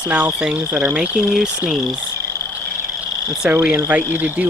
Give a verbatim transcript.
smell things that are making you sneeze. And so we invite you to do